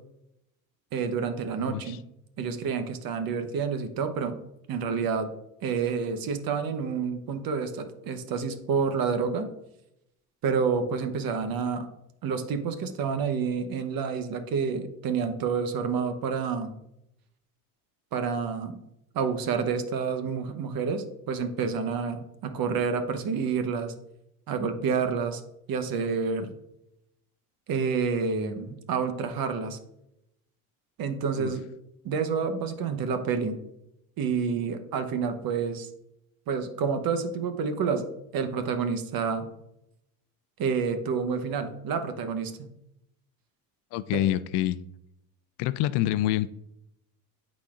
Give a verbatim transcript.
eh, durante la noche. Uy, Ellos creían que estaban divirtiéndose y todo, pero en realidad eh, sí estaban en un punto de esta- estasis por la droga, pero pues empezaban a... Los tipos que estaban ahí en la isla que tenían todo eso armado para, para abusar de estas mu- mujeres, pues empiezan a, a correr, a perseguirlas, a golpearlas y a hacer, eh, a ultrajarlas. Entonces, uf, de eso va básicamente la peli. Y al final, pues, pues como todo este tipo de películas, el protagonista eh, tuvo un buen final, la protagonista. ok, Eh, ok. Creo que la tendré muy en